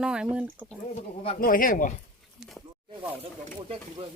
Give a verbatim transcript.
น้อยหมื่นกว่าบาทน้อยแห้งบ่